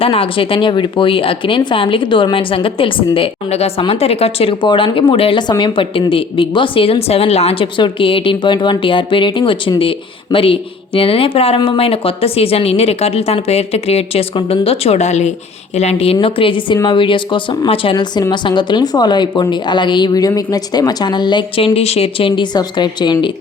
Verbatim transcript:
నాగ చైతన్య విడిపోయి అక్కినేని ఫ్యామిలీకి దూరమైన సంగతి తెలిసిందే. ఉండగా సమంత రికార్డ్ చెరిగిపోవడానికి మూడేళ్ల సమయం పట్టింది. Big boss season seven launch ఎపిసోడ్కి eighteen point one TRP rating వచ్చింది. మరి నిన్ననే ప్రారంభమైన కొత్త సీజన్ ఇన్ని రికార్డులు తన పేరిట క్రియేట్ చేసుకుంటుందో చూడాలి. ఇలాంటి ఎన్నో క్రేజీ సినిమా వీడియోస్ కోసం మా ఛానల్ సినిమా సంగతులను ఫాలో అయిపోండి. అలాగే ఈ వీడియో మీకు నచ్చితే మా ఛానల్ లైక్ చేయండి, షేర్ చేయండి, సబ్స్క్రైబ్ చేయండి.